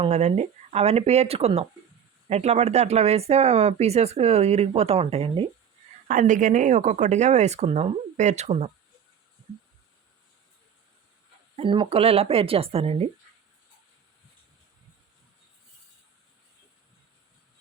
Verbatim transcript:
కదండి, అవన్నీ పేర్చుకుందాం. ఎట్లా పడితే అట్లా వేస్తే పీసెస్ ఇరిగిపోతూ ఉంటాయండి. అందుకని ఒక్కొక్కటిగా వేసుకుందాం, పేర్చుకుందాం. అన్ని ముక్కలు ఇలా పేర్చేస్తానండి.